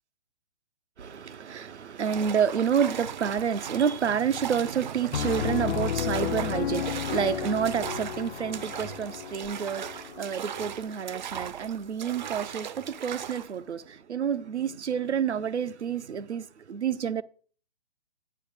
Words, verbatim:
And uh, you know the parents you know parents should also teach children about cyber hygiene, like not accepting friend requests from strangers, uh, reporting harassment, and being cautious with the personal photos. You know these children nowadays, these these these gener